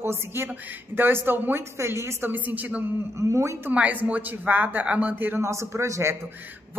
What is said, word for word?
conseguindo. Então eu estou muito feliz, estou me sentindo muito mais motivada a manter o nosso projeto.